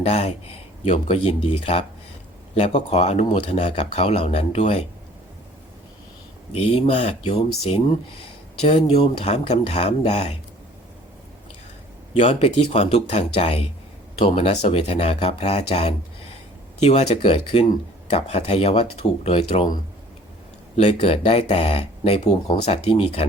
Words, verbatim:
ได้โยมก็ยินดีครับแล้วก็ขออนุโมทนากับเขาเหล่านั้นด้วยดีมากโยมศิลป์เชิญโยมถามคำถามได้ย้อนไปที่ความทุกข์ทางใจโทมนัสเวทนาครับพระอาจารย์ที่ว่าจะเกิดขึ้นกับหทัยวัตถุโดยตรงเลยเกิดได้แต่ในภูมิของสัตว์ที่มีขันธ์